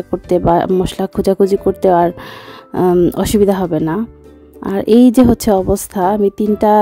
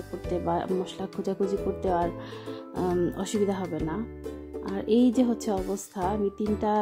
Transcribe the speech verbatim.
করতে বা মশলা খোঁজাখুঁজি করতে আর অসুবিধা হবে না। আর এই যে হচ্ছে অবস্থা, আমি তিনটা